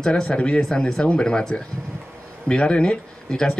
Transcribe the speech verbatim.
zara sarbide izan dezagun bermatzea. Bigarrenik, ikastetxe